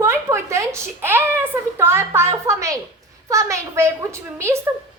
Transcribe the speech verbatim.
Quão importante é essa vitória para o Flamengo? O Flamengo veio com um time misto,